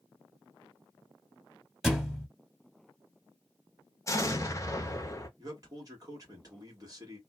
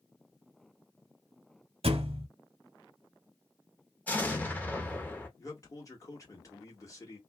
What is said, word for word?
You have told your coachman to leave the city